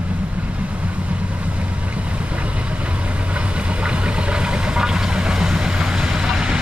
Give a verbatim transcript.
(no speech)